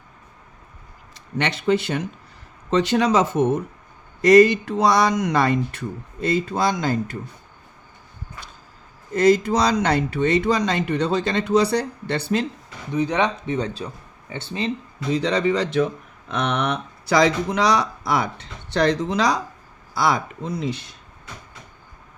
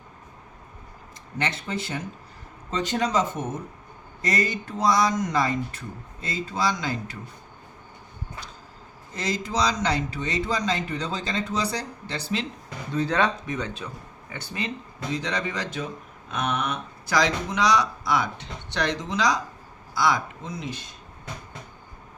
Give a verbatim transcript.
Next question, question number four, eight one nine two, eight one nine two, eight one nine two, eight one nine two, দেখো এখানে two আছে, that's mean দুই দ্বারা বিভাজ্য, that's mean দুই দ্বারা বিভাজ্য, চার দুগুণা আট, চার দুগুণা আট, উনিশ,